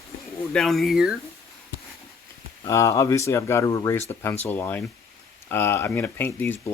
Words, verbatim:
down here. Uh, obviously, I've got to erase the pencil line. Uh, I'm going to paint these black.